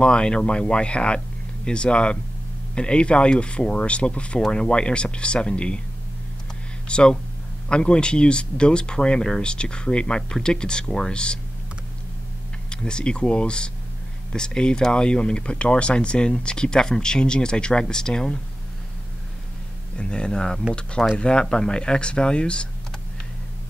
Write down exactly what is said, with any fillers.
line, or my y hat, is uh, an a value of four, a slope of four, and a y-intercept of seventy. So I'm going to use those parameters to create my predicted scores. This equals this a value. I'm going to put dollar signs in to keep that from changing as I drag this down. And then uh, multiply that by my x values.